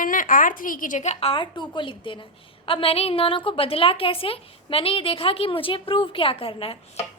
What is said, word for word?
करना are three की जगह आर टू को लिख देना है। अब मैंने इन दोनों को बदला कैसे, मैंने ये देखा कि मुझे प्रूव क्या करना है।